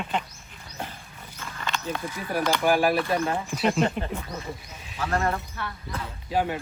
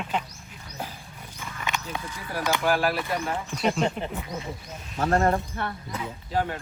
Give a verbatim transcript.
एक तर तिसऱ्यांदा पळायला लागले त्यांना. म्हणा मॅडम. या मॅडम.